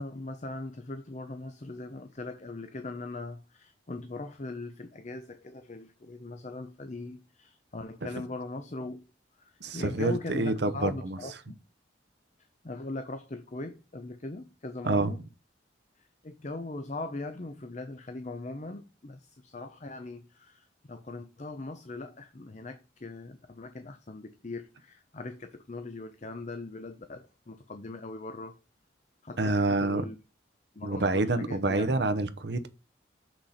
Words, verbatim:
مثلًا سافرت برّه مصر زي ما قُلت لك قبل كده إن أنا كنت باروح في ال في الأجازة كده في الكويت مثلًا، فدي لو هنتكلم سف برّه مصر و الجو سافرت كان إيه هناك طب صعب برّه مصر؟ بصراحة. أنا باقول لك رُحت الكويت قبل كده كذا آه. مرّة. الجو صعب يعني وفي بلاد الخليج عمومًا، بس بصراحة يعني لو قارنتها بمصر لأ، إحنا هناك أماكن أحسن بكتير، عارف كتكنولوجي والكلام ده البلاد بقت متقدمة أوي برّه، حتى في آآ تطوّر المرافق وبعيدًا والحاجات وبعيدًا يعني. عن الكويت